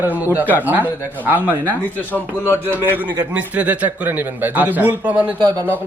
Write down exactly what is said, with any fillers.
উটকাট না আলমারি না নিচে সম্পূর্ণ অরিজিনাল মেহগনি কাঠ মিস্ত্রিদের চেক করে নেবেন ভাই যদি ভুল প্রমাণিত হয় বা